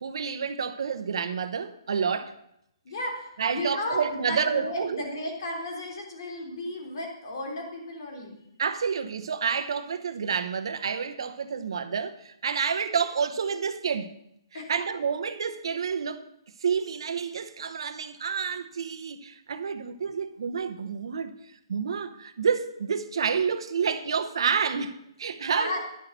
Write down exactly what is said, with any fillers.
who will even talk to his grandmother a lot. Yeah, I'll you talk to his know, the, mother also. the great conversations will be with older people only. Absolutely. So I talk with his grandmother, I will talk with his mother, and I will talk also with this kid. And the moment this kid will look, see me, na, he'll just come running, Auntie. And my daughter is like, oh my God, Mama, this this child looks like your fan. And